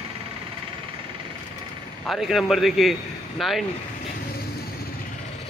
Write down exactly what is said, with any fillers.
हर एक नंबर देखिए नाइन